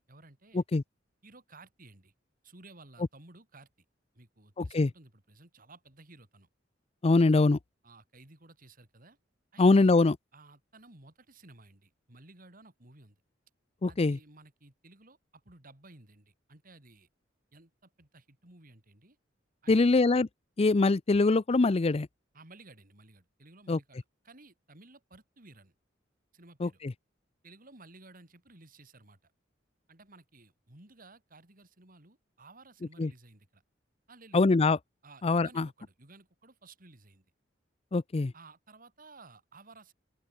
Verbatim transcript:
ఎవరంటే okay. Hero 'Karthi' అండి. 'సూర్య' వాళ్ళ ఓహ్! తమ్ముడు 'కార్తీ.' మీకు తెలిసే ఓకే. ఉంటుంది. ఇప్పుడు ప్రెజెంట్ చాలా పెద్ద హీరో తను. అవునండి. అవును. ఆ! 'ఖైదీ' కూడా చేశారు కదా! అయితే అవునండి. అవును. ఆహ్, తన మొదటి సినిమా అండి. 'మల్లిగాడు' అని ఒక మూవీ ఉంది. అది ఓకే. మనకి తెలుగులో అప్పుడు డబ్ అయిందండి. అంటే అది ఎంత పెద్ద హిట్ మూవీ అంటే అండి. అది తెలుగులో ఎలా ఏ మల్ తెలుగులో కూడా మల్లిగాడే. ఆ! 'మల్లిగాడే' అండి 'మల్లిగాడు.' తెలుగులో ఓకే. 'మల్లిగాడు' కానీ తమిళ్‌లో 'పరుత్తు వీరన్' సినిమా పేరు. ఓకే. తెలుగులో 'మల్లిగాడు' అని చెప్పి రిలీజ్ చేశారుమాట. అంటే మనకి ముందుగా 'కార్తీ' గారి సినిమాలు 'ఆవార' సినిమా ఓకే. రిలీజ్ అయింది ఇక్కడ. ఆ! లే లేదు. అవునండి. ఆవ్ ఆ! ఆవర ఆ! 'యుగానికొక్కడు', 'యుగానికొక్కడు' ఫస్ట్ రిలీజ్ అయింది. ఓకే. ఆ! తర్వాత 'ఆవార' సి